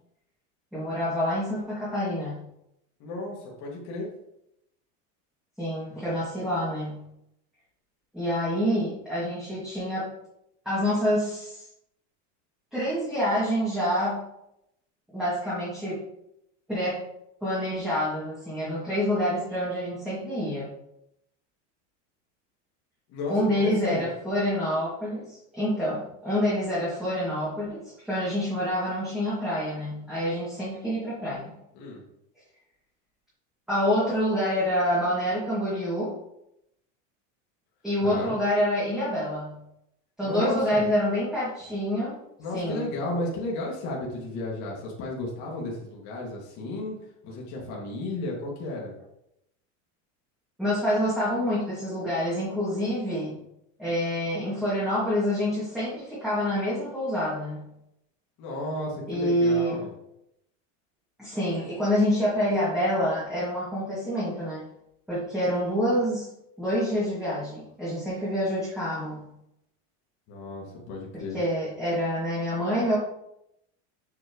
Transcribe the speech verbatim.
Eu morava lá em Santa Catarina. Nossa, pode crer. Sim, porque eu nasci lá, né? E aí a gente tinha as nossas três viagens já basicamente pré-planejadas, assim. Eram três lugares para onde a gente sempre ia. Nossa, Um deles era interessante. Florianópolis. Então, um deles era Florianópolis, porque onde a gente morava não tinha praia, né? Aí a gente sempre queria ir pra praia. Hum, A outro lugar era Balneário Camboriú e o outro tá. lugar era Ilhabela. Então, dois lugares Nossa, eram bem pertinho. nossa, que Sim. legal, mas que legal esse hábito de viajar. Seus pais gostavam desses lugares assim? Você tinha família? Qual que era? Meus pais gostavam muito desses lugares. Inclusive, é, em Florianópolis, a gente sempre ficava na mesma pousada, né? Nossa, que E legal. sim, e quando a gente ia pra Ilhabela, era um acontecimento, né? Porque eram duas, dois dias de viagem. A gente sempre viajou de carro. Nossa, pode Porque crer. era, né, minha mãe, meu